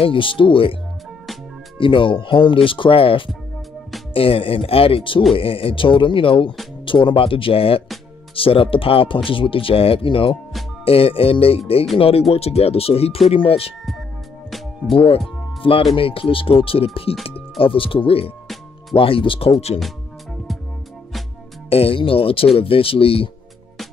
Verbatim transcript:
and your steward, you know, honed this craft and, and added to it and, and told him, you know, told him about the jab, set up the power punches with the jab, you know, and, and they, they, you know, they worked together. So he pretty much brought Vladimir Klitschko to the peak of his career while he was coaching him. And, you know, until eventually